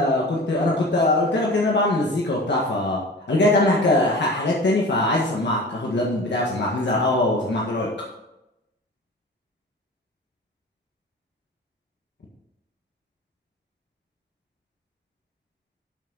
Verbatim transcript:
كنت انا كنت قلت لك ان انا بعمل مزيكا وبتاع، فانا جاي اعمل حاجه حاجات تاني، فعايز اسمعك، اخد اللاب بتاعي واسمعك، ننزل على الهوا واسمعك، ايه رايك؟